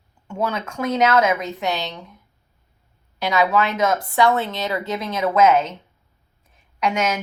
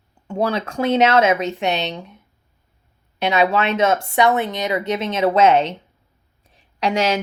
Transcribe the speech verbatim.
want to clean out everything and I wind up selling it or giving it away. And then